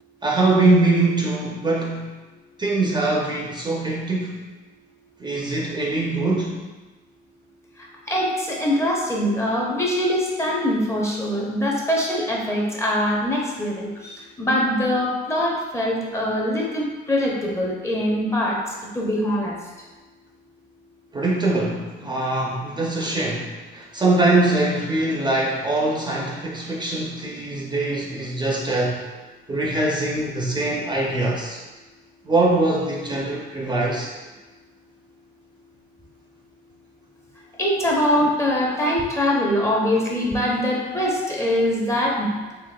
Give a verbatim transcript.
I have been meaning to, but things have been so hectic. Is it any good? It's interesting. Uh, visually stunning for sure. The special effects are next level, but the plot felt a little predictable in parts, to be honest. Predictable. Ah, that's a shame. Sometimes I feel like all scientific fiction these days is just uh, rehearsing the same ideas. What was the general premise? It's about uh, time travel, obviously, but the twist is that